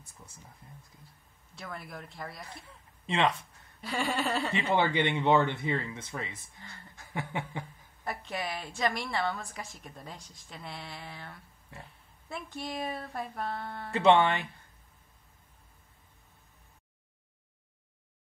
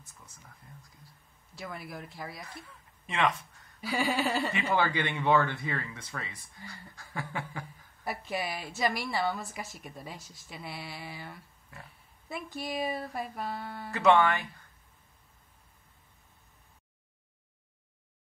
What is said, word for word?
That's close enough. Yeah, that's good. Do you want to go to karaoke? Enough. People are getting bored of hearing this phrase. Okay. じゃあみんなは難しいけど練習してね。Yeah. Thank you. Bye bye. Goodbye.